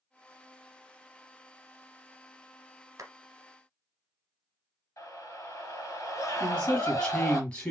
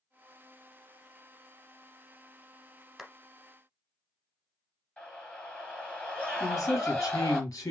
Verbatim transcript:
In such a chain, too,